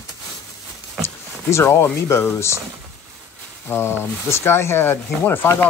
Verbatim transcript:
These are all Amiibos. Um, this guy had, he wanted five dollars